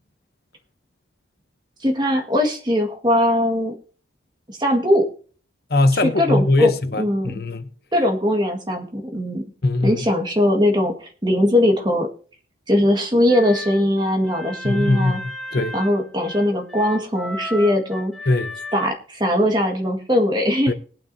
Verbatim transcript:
其他我喜欢散步，啊，散步去各我我也喜种公欢，嗯嗯各种公园散步，嗯，很嗯享受那种林子里头就是树叶的声音啊，鸟的声音嗯，啊，对然后感受那个光从树叶中对洒洒落下的这种氛对。围。